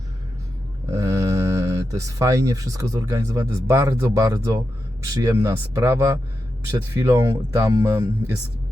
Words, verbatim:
To jest fajnie wszystko zorganizowane, to jest bardzo, bardzo przyjemna sprawa. Przed chwilą tam jest